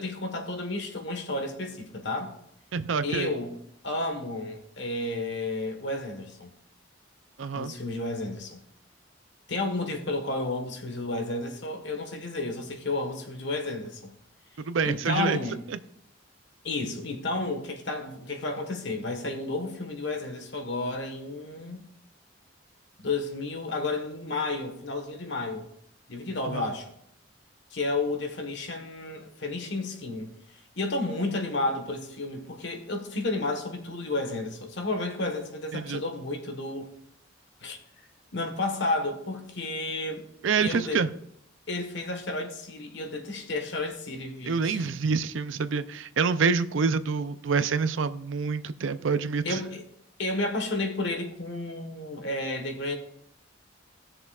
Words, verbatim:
de contar toda a minha histó- uma história específica, tá? Ok. Eu amo é, Wes Anderson, os Aham. filmes de Wes Anderson. Tem algum motivo pelo qual eu amo os filmes do Wes Anderson? Eu não sei dizer, eu só sei que eu amo os filmes do Wes Anderson. Tudo bem, seu direito. Então, isso. Então, o que é que tá, o que é que vai acontecer? Vai sair um novo filme de Wes Anderson agora em dois mil, agora em maio, finalzinho de maio, de vinte e nove, eu Uhum. acho. Que é o The Phoenician, Phoenician Scheme. E eu tô muito animado por esse filme, porque eu fico animado sobre tudo de Wes Anderson. Só que o problema é que o Wes Anderson me Entendi. decepcionou muito do, no ano passado, porque É, ele eu fez o quê? de- ele fez Asteroid City e eu detestei Asteroid City, Eu nem gente. vi esse filme, sabia? Eu não vejo coisa do, do Wes Anderson há muito tempo, eu admito. Eu, eu me apaixonei por ele com é, The Grand